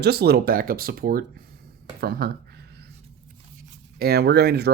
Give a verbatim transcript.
Just a little backup support from her. And we're going to draw